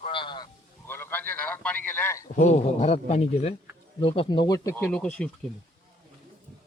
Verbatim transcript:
लोकांच्या घरात पाणी गेलंय. हो हो घरात पाणी गेलंय. जवळपास नव्वद टक्के लोक शिफ्ट केले.